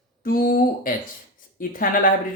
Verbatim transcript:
To H. इथॅनल आहे